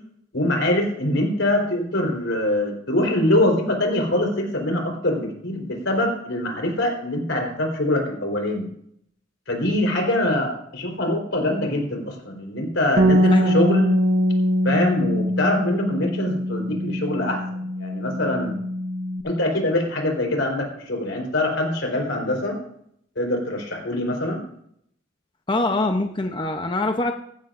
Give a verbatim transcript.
تقوم عارف إن أنت تقدر تروح لوظيفة تانية خالص تكسب منها أكتر بكتير، بسبب المعرفة اللي أنت عرفتها في شغلك الأولاني. فدي حاجة أنا باشوفها نقطة جامدة جدًا أصلًا، إن أنت نازل في أيوه. شغل فاهم، وبتعرف منه connections توديك لشغل أحسن. يعني مثلًا أنت أكيد قابلت حاجة زي كده عندك في الشغل، يعني أنت تعرف حد شغال في هندسة تقدر ترشحه لي مثلًا؟ اه اه ممكن، آه انا اعرف واحد